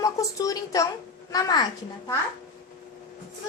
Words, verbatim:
uma costura, então, na máquina, tá?